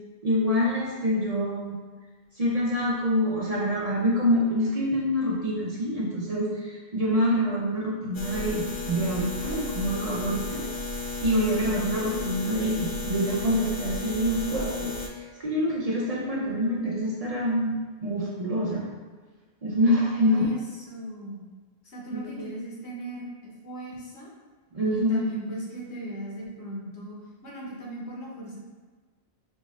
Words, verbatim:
Igual, este, yo sí he pensado como, o sea, grabarme como, es que yo tengo una rutina, ¿sí? Entonces, yo me voy a grabar una rutina de, de ahorita, de cómo lo hago ahorita, y voy a grabar una rutina de, de ya cuando esté así bien fuerte. Es que yo lo que quiero estar para que no me interesa estar ah, musculosa. Es una locura. Eso. O sea, tú lo que quieres es tener fuerza y Ujú. también pues que te veas de pronto, bueno, aunque también por la fuerza